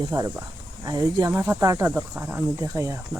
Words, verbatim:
পারবা আর এই যে আমার পাতাটা দরকার আমি দেখাই আপনার